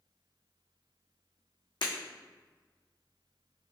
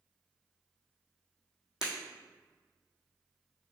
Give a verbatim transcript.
(no speech)